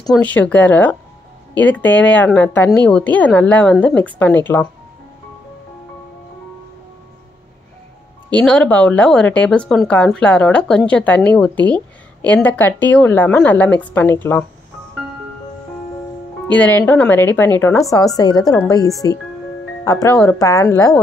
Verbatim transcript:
Spoon sugar, இதுக்கு தேவையான தண்ணி ஊற்றி அதை நல்லா வந்து மிக்ஸ் பண்ணிக்கலாம். இன்னொரு பவுலில் ஒரு டேபிள் ஸ்பூன் கார்ன்ஃப்ளவரோட கொஞ்சம் தண்ணி ஊற்றி எந்த கட்டியும் இல்லாமல் நல்லா மிக்ஸ் பண்ணிக்கலாம். இது ரெண்டும் நம்ம ரெடி பண்ணிட்டோம்னா சாஸ் செய்கிறது ரொம்ப ஈஸி. அப்புறம் ஒரு பேனில்